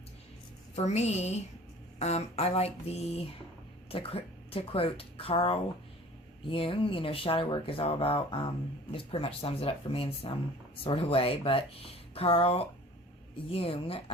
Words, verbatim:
For me, um, I like the, to, qu to quote Carl Jung, you know, shadow work is all about, um, this pretty much sums it up for me in some sort of way, but Carl Jung,